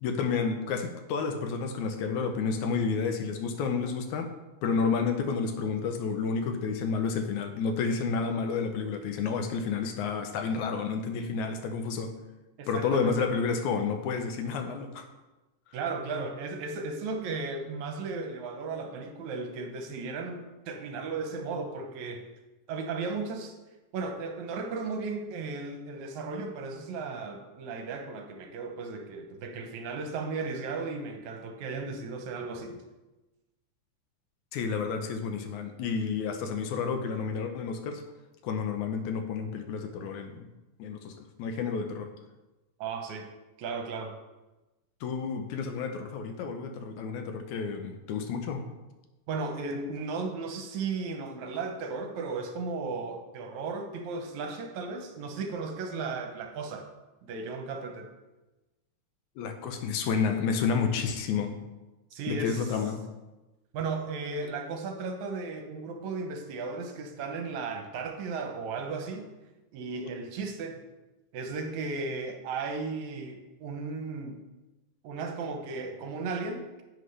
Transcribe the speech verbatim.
Yo también, casi todas las personas con las que hablo, la opinión está muy dividida de si les gusta o no les gusta, pero normalmente cuando les preguntas, lo, lo único que te dicen malo es el final. No te dicen nada malo de la película, te dicen, no, es que el final está, está bien raro, no entendí el final, está confuso. Pero todo lo demás de la Exactamente. película es como, no puedes decir nada malo. Claro, claro, es, es, es lo que más le, le valoro a la película, el que decidieran terminarlo de ese modo, porque había, había muchas, bueno, eh, no recuerdo muy bien el, el desarrollo, pero esa es la, la idea con la que me quedo, pues, de que, de que el final está muy arriesgado y me encantó que hayan decidido hacer algo así. Sí, la verdad sí es buenísima. Y hasta se me hizo raro que la nominaron en Oscars, cuando normalmente no ponen películas de terror en, en los Oscars. No hay género de terror. Ah, sí, claro, claro. ¿Tú tienes alguna de terror favorita o algo de terror, alguna de terror que te guste mucho? Bueno, eh, no, no sé si nombrarla de terror, pero es como de horror, tipo slasher, tal vez. No sé si conozcas La, la Cosa, de John Carpenter. La cosa me suena, me suena muchísimo. Sí, ¿De qué es la es... trama? Bueno, eh, la cosa trata de un grupo de investigadores que están en la Antártida o algo así, y el chiste es de que hay un, unas como que, como un alien